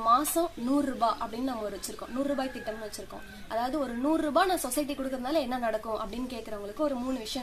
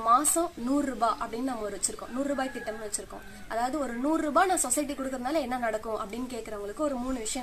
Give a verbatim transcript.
மாசம் நூறு ரூபாய் அப்படின்னு நம்ம ஒரு வச்சிருக்கோம், நூறு ரூபாய் திட்டம்னு வச்சிருக்கோம். அதாவது ஒரு நூறு ரூபாய் நான் சொசைட்டி கொடுக்கறதுனால என்ன நடக்கும் அப்படின்னு கேக்குறவங்களுக்கு ஒரு மூணு விஷயம்